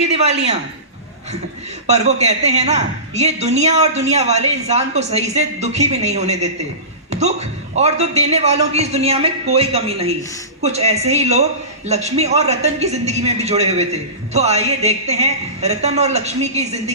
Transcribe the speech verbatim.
दिवालियां। पर वो कहते हैं ना, ये दुनिया और दुनिया वाले इंसान को सही से दुखी भी नहीं होने देते। दुख और दुख देने वालों की इस दुनिया में कोई कमी नहीं। कुछ ऐसे ही लोग लक्ष्मी और रतन की जिंदगी में भी जुड़े हुए थे। तो आइए देखते हैं रतन और लक्ष्मी की जिंदगी